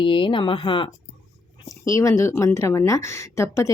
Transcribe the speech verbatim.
ನಮಃ. ಈ ಒಂದು ಮಂತ್ರವನ್ನು ತಪ್ಪದೆ